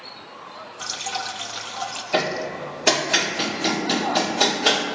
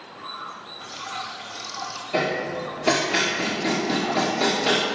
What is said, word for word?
(no speech)